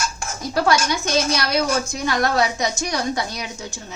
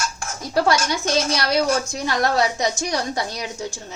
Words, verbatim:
இப்போ பார்த்தீங்கன்னா சேமியாவே ஓட்ஸையும் நல்லா வறுத்தாச்சு. இதை வந்து தனியாக எடுத்து வச்சுருங்க.